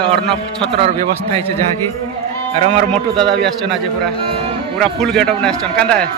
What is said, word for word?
अर्णव छत्रर व्यवस्था है जहाँकि और हमार मोटू दादा भी आसन आज पूरा पूरा फुल गेटअप ने आसन कांदा